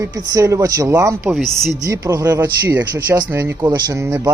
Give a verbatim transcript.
Підсилювачі, лампові сі ді-програвачі. Якщо чесно, я ніколи ще не бачив.